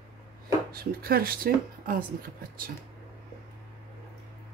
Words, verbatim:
Şimdi karıştırayım, ağzını kapatacağım.